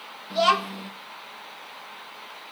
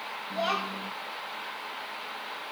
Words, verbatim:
Yes.